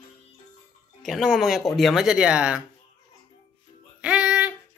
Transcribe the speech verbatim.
Keno ngomongnya kok diam aja dia. Ah,